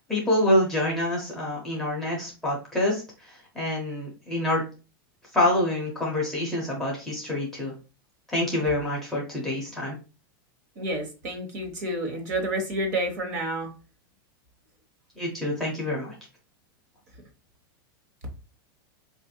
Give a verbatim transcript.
people will join us uh, in our next podcast and in our following conversations about history too. Thank you very much for today's time. Yes, thank you too. Enjoy the rest of your day for now. You too. Thank you very much.